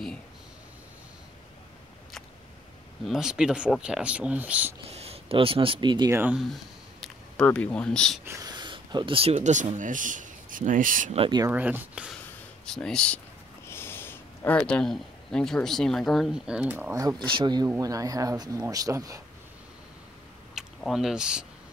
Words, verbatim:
Must be the forecast ones. Those must be the um Burby ones. Hope to see what this one is. It's nice. Might be a red. It's nice. Alright then. Thanks for seeing my garden, and I hope to show you when I have more stuff on this